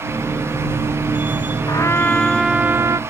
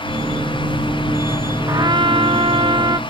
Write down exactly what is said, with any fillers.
(no speech)